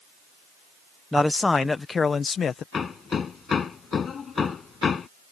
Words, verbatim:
Not a sign of Carolyn Smith.